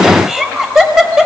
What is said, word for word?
(no speech)